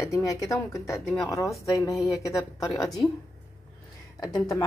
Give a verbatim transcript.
تقدميها كده، وممكن تقدميها قراص زي ما هي كده بالطريقه دي. قدمت